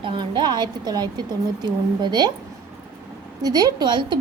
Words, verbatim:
ஆண்டு ஆயிரத்தி தொள்ளாயிரத்தி தொண்ணூற்றி ஒன்பது. இது டுவெல்த்து